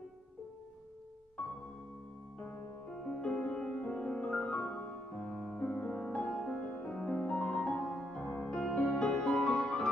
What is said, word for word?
(no speech)